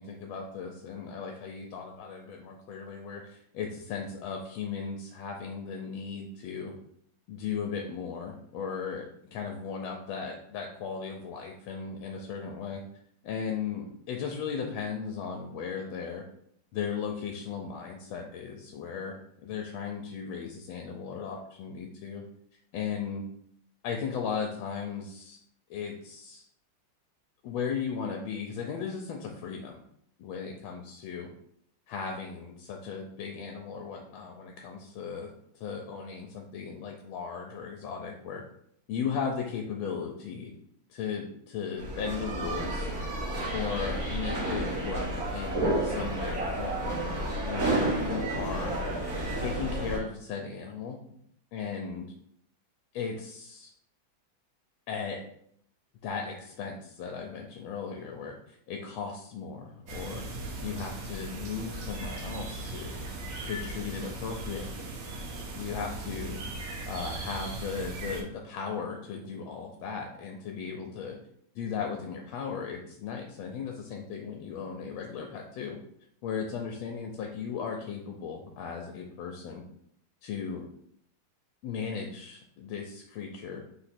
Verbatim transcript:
think about this, and I like how you thought about it a bit more clearly, where it's a sense of humans having the need to do a bit more or kind of one up that that quality of life in in a certain way. And it just really depends on where their their locational mindset is, where they're trying to raise this animal or the opportunity to. And I think a lot of times it's where you want to be, because I think there's a sense of freedom when it comes to having such a big animal or whatnot, when it comes to to owning something like large or exotic, where you have the capability to to bend the rules or make it work in some way that you are taking care of said animal. And it's at that expense that I mentioned earlier, where it costs more, or you have to move somewhere else to, to treat it appropriately. You have to uh, have the, the, the power to do all of that, and to be able to do that within your power. It's nice. And I think that's the same thing when you own a regular pet too, where it's understanding it's like you are capable as a person to manage this creature